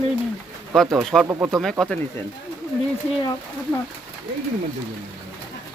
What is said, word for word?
কত সর্বপ্রথমে কত নিছেন?